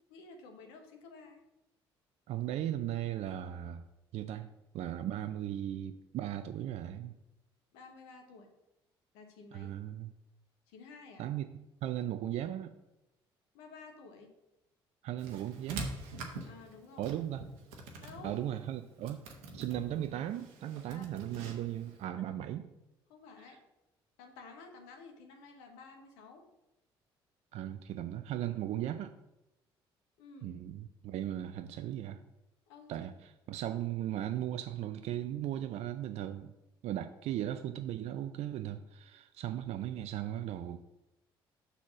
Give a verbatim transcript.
Nghĩ là kiểu mấy đứa học sinh cấp ba. Ông đấy năm nay là nhiêu ta, là ba mươi ba tuổi rồi đấy. Ba mươi ba tuổi là chín mấy? À, Chín hai à? tám mươi, hơn anh một con giáp á. Ba mươi ba tuổi. Hơn anh một con giáp. À đúng Ủa rồi. đúng không ta? Ờ à, đúng rồi, hơn. Ủa, sinh năm tám mươi tám, tám mươi tám À là năm nay bao nhiêu? À, ba mươi bảy. không phải. Tám tám á, tám tám thì, thì năm nay là ba mươi sáu. À, thì tầm đó, hơn anh một con giáp á. Ừ. Ừ, vậy mà hành xử vậy hả? Ừ thì. Tại mà xong mà anh mua xong rồi cái mua cho vợ anh bình thường, rồi đặt cái gì đó full topping đó ok bình thường, xong bắt đầu mấy ngày sau bắt đầu